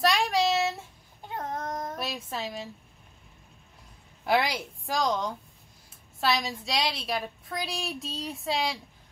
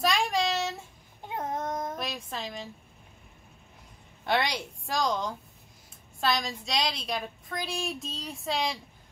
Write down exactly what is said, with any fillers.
Simon! Hello. Wave, Simon. Alright, so Simon's daddy got a pretty decent